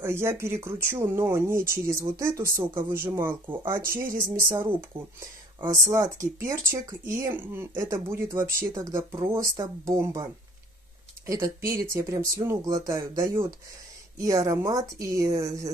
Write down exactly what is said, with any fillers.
я перекручу, но не через вот эту соковыжималку, а через мясорубку. Сладкий перчик, и это будет вообще тогда просто бомба. Этот перец, я прям слюну глотаю, дает и аромат, и